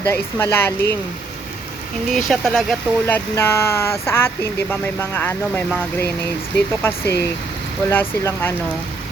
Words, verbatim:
is malalim. Hindi siya talaga tulad na sa atin, 'di ba? May mga ano, may mga drainage. Dito kasi wala silang ano,